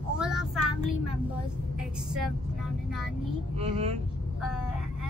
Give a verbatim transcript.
all our family members except Nani Nani. Mm-hmm. Uh,